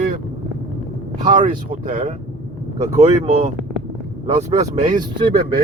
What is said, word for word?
파리스 호텔, 그러니까 거의 뭐 라스베가스 메인 스트립의 메인